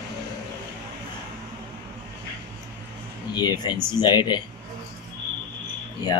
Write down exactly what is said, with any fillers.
ये fancy light है, ये